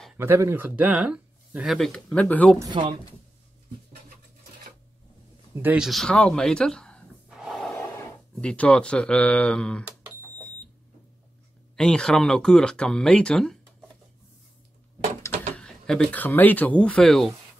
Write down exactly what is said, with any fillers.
Wat heb ik nu gedaan? Nu heb ik met behulp van deze schaalmeter, die tot uh, één gram nauwkeurig kan meten, heb ik gemeten hoeveel